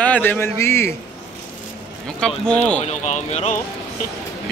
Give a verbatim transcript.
Ah, M L B. Yung cup mo. Yung camera, oh.